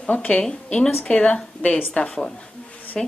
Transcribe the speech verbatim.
Ok, y nos queda de esta forma, ¿sí?